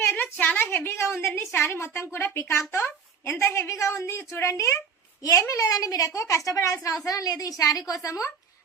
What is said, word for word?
చాలా హెవీగా ఉందండి శారీ మొత్తం కూడా పికాక్ తో. ఎంత హెవీగా ఉంది చూడండి. ఏమీ లేదండి, మీరు ఎక్కువ కష్టపడాల్సిన అవసరం లేదు ఈ శారీ కోసము.